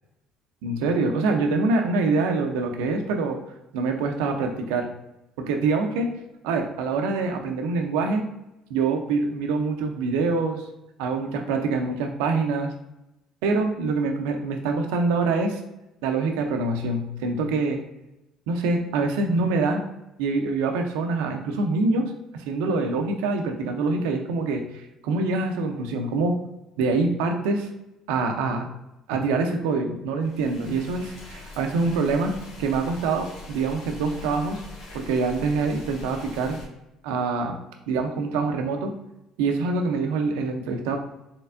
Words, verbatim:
¿En serio? O sea, yo tengo una, una idea de lo, de lo que es, pero no me he puesto a practicar. Porque digamos que, a ver, a la hora de aprender un lenguaje, yo vi- miro muchos videos, hago muchas prácticas en muchas páginas, pero lo que me, me- me está costando ahora es la lógica de programación. Siento que, no sé, a veces no me da, y he- veo a personas, a incluso niños, haciendo lo de lógica y practicando lógica, y es como que, ¿cómo llegas a esa conclusión? ¿Cómo de ahí partes a, a, a tirar ese código? No lo entiendo. Y eso es a veces un problema que me ha costado, digamos que dos trabajos, porque antes he intentado aplicar a, digamos, un trabajo remoto, y eso es algo que me dijo el, el entrevistador.